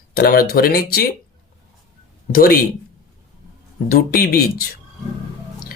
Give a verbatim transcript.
তাহলে আমরা ধরে নিচ্ছি, ধরি দুটি বীজ